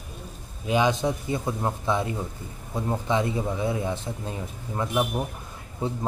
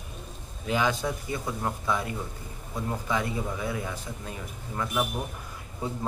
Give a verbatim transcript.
रियासत की खुद मुख्तारी होती है, खुद मुख्तारी के बगैर रियासत नहीं हो सकती। मतलब वो खुद